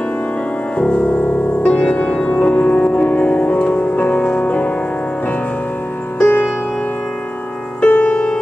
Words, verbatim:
(no speech)